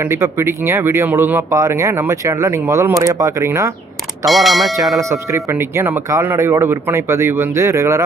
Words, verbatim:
கண்டிப்பாக பிடிக்குங்க. வீடியோ முழுவதுமாக பாருங்கள். நம்ம சேனலில் நீங்கள் முதல் முறையாக பார்க்குறீங்கன்னா தவறாமல் சேனலை சப்ஸ்கிரைப் பண்ணிக்கங்க. நம்ம கால்நடைகளோட விற்பனை பதிவு வந்து ரெகுலராக